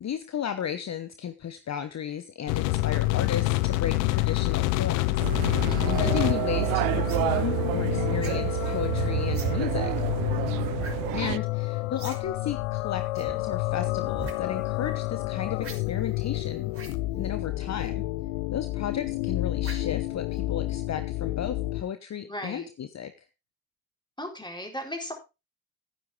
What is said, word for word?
These collaborations can push boundaries and inspire artists to break traditional forms, inventing new ways to perform or experience poetry and music. And you'll often see collectives or festivals that encourage this kind of experimentation. And then over time, those projects can really shift what people expect from both poetry and Right. music. Okay, that makes